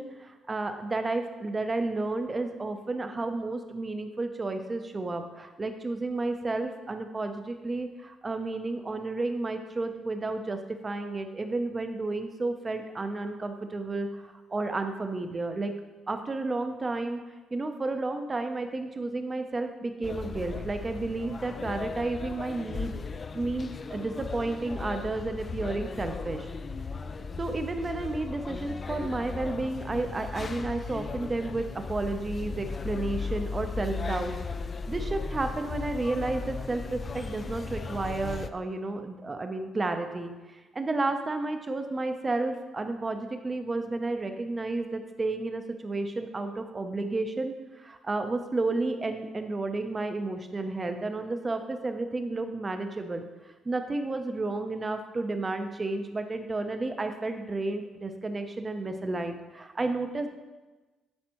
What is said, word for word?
uh, that I that I learned is often how most meaningful choices show up, like choosing myself unapologetically, uh, meaning honoring my truth without justifying it, even when doing so felt un- uncomfortable or unfamiliar. Like after a long time, you know, for a long time, I think choosing myself became a guilt. Like I believed that prioritizing my needs means disappointing others and appearing selfish. So even when I made decisions for my well-being, I, I, I mean, I softened them with apologies, explanation, or self-doubt. This shift happened when I realized that self-respect does not require, uh, you know, uh, I mean, clarity. And the last time I chose myself unapologetically was when I recognized that staying in a situation out of obligation uh, was slowly en- eroding my emotional health. And on the surface, everything looked manageable. Nothing was wrong enough to demand change, but internally I felt drained, disconnection, and misaligned. I noticed